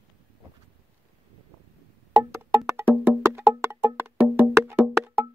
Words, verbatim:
(no speech)